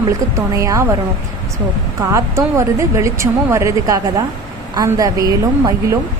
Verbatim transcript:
நம்மளுக்கு துணையாக வரணும். ஸோ காற்றும் வருது வெளிச்சமும் வர்றதுக்காக தான் அந்த வேலும் மயிலும்